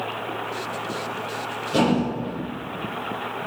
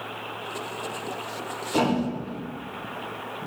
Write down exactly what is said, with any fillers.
(no speech)